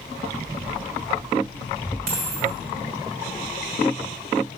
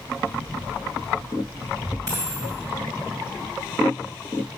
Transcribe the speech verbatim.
(no speech)